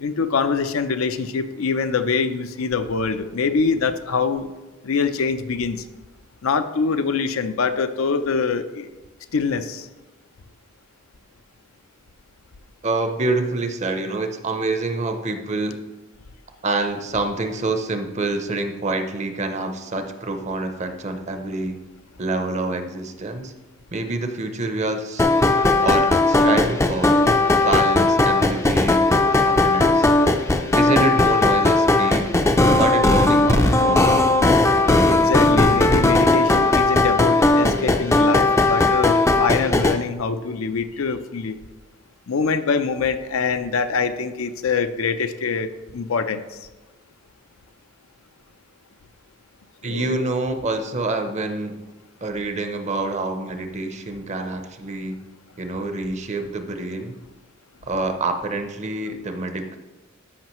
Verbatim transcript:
into conversation, relationship, even the way you see the world. Maybe that's how real change begins. Not through revolution, but uh, through the stillness. Uh, beautifully said. You know, it's amazing how people and something so simple sitting quietly can have such profound effects on every level of existence. Maybe the future we are s- all striving for balance, stability, happiness. Isn't it more noise or speed, but evolving harmony? Exactly. Maybe meditation isn't about escaping life, but uh, final learning how to live it uh, fully, moment by moment, and that I think it's uh, greatest uh, importance. You know, also I've been uh, reading about how meditation can actually, you know, reshape the brain. Uh, apparently, the medic